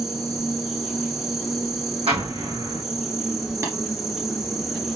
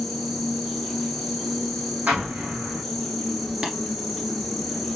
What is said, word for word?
(no speech)